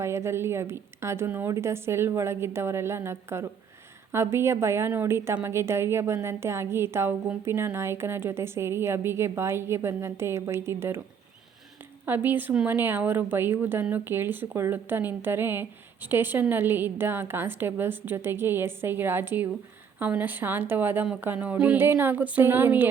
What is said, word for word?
ಭಯದಲ್ಲಿ ಅಭಿ. ಅದು ನೋಡಿದ ಸೆಲ್ ಒಳಗಿದ್ದವರೆಲ್ಲ ನಕ್ಕರು. ಅಭಿಯ ಭಯ ನೋಡಿ ತಮಗೆ ಧೈರ್ಯ ಬಂದಂತೆ ಆಗಿ ತಾವು ಗುಂಪಿನ ನಾಯಕನ ಜೊತೆ ಸೇರಿ ಅಭಿಗೆ ಬಾಯಿಗೆ ಬಂದಂತೆ ಬೈದಿದ್ದರು. ಅಭಿ ಸುಮ್ಮನೆ ಅವರು ಬೈಯುವುದನ್ನು ಕೇಳಿಸಿಕೊಳ್ಳುತ್ತಾ ನಿಂತರೆ ಸ್ಟೇಷನ್ನಲ್ಲಿ ಇದ್ದ ಕಾನ್ಸ್ಟೇಬಲ್ಸ್ ಜೊತೆಗೆ ಎಸ್ ಐ ರಾಜೀವ್ ಅವನ ಶಾಂತವಾದ ಮುಖ ನೋಡಿ ಮುಂದೇನಾಗುತ್ತೆ